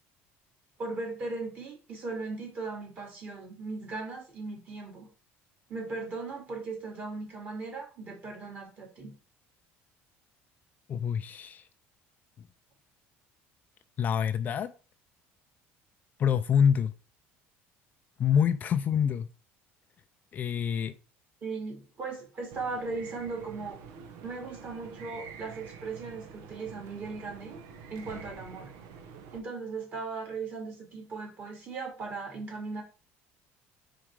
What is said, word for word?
Por verter en ti y solo en ti toda mi pasión, mis ganas y mi tiempo. Me perdono porque esta es la única manera de perdonarte a ti. Uy, la verdad, profundo, muy profundo. Eh, Y pues estaba revisando como me gusta mucho las expresiones que utiliza Miguel Gané en cuanto al amor. Entonces estaba revisando este tipo de poesía para encaminar